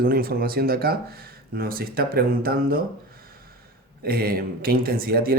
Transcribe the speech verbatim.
Una información de acá nos está preguntando eh, qué intensidad tiene